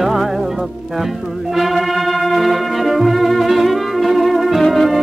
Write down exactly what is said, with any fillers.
Isle of Capri.